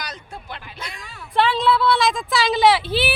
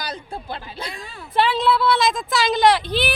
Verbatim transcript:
चांगलं बोलायचं चांगलं ही